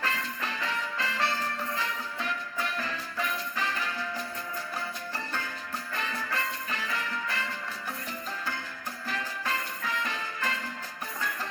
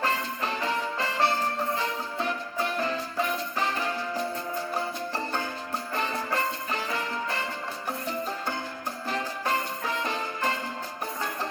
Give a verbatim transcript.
(no speech)